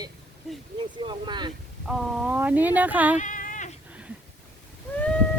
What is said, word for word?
ยังสิออกมาอ๋อนี่นะคะ